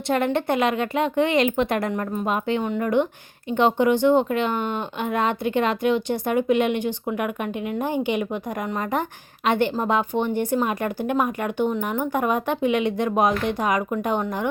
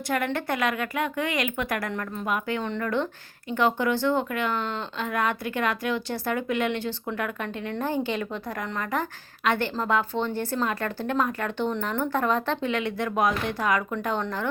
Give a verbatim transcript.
వచ్చాడంటే తెల్లారగట్లకు వెళ్ళిపోతాడనమాట. మా బాపే ఉండడు. ఇంకా ఒక్కరోజు ఒక రాత్రికి రాత్రే వచ్చేస్తాడు, పిల్లల్ని చూసుకుంటాడు కంటి నిండా, ఇంకెళ్ళిపోతారనమాట. అదే మా బాబు ఫోన్ చేసి మాట్లాడుతుంటే మాట్లాడుతూ ఉన్నాను. తర్వాత పిల్లలు ఇద్దరు బాల్తో అయితే ఆడుకుంటూ ఉన్నారు.